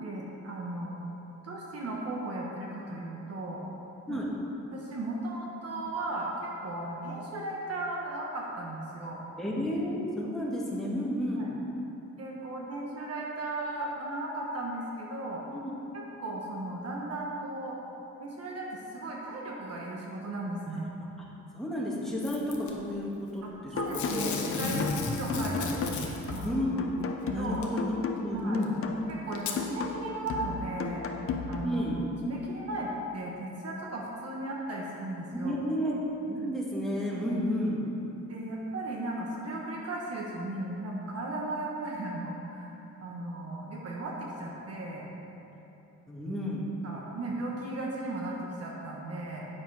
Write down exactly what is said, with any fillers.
で、あの、どうして今高校やってるかというと、はい。私もともとは結構あの演習で行った学が多かったんですよ。ええ、そうなんですね。うんうん。はい。で、こう編集ライターが多かったんですけど、うん。結構そのだんだんこう、編集ライターってすごい体力がいる仕事なんですね。あ、そうなんです。取材とかそういうことあ、ですか？そうですね。取材の日とかやるんうん。ですけど、なるほどなるほど。うはい。ん。結構やっぱ締め切りがあるので、あの、うん。締め切り前って徹夜とか普通にあったりするんですえよ。え、なんですね。うんうん。で、やっぱりなんかそれを繰り返してるうちに、なんか体がやっぱりあの、あの、やっぱ弱ってきちゃって、うん。なんかね、病気がちにもなってきちゃったんで、